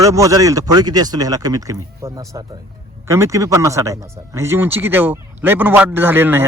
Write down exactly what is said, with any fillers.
फळं मोजायला गेलं तर फळं किती असतील ह्याला? कमीत कमी पन्नास साठ आहे. कमीत कमी पन्नास साठ आहे. आणि ह्याची उंची किती आहे? लय पण वाढ झालेली नाही.